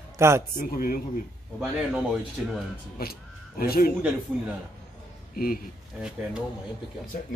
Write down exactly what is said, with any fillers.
Cats. Nkobi nkobi. Oba na normal we chiche no anti. But o je uja le funi na. Mhm. Eh pe normal, e pe